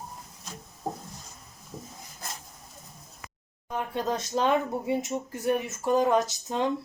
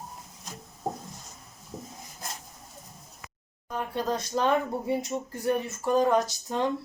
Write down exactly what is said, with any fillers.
Arkadaşlar bugün çok güzel yufkalar açtım.